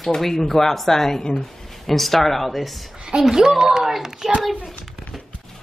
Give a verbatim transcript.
before we can go outside and, and start all this. And yours, jellyfish.